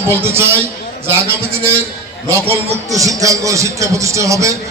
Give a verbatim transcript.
বলতে চাই যে আগামী দিনের নকল মুক্ত শিক্ষা শিক্ষা প্রতিষ্ঠান হবে।